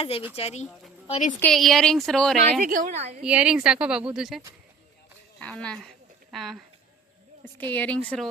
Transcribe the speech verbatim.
आहे बिचारी और इसके इयरिंग्स रो रहे हैं। इयरिंग्स दाखव बाबू तुझे ना, हाँ इसके इयरिंग्स रो